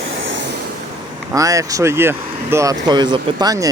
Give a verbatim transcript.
А якщо є додаткові запитання,